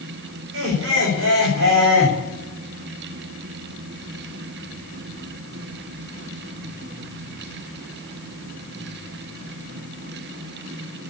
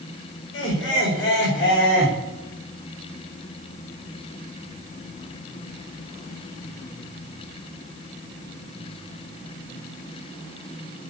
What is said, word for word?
(no speech)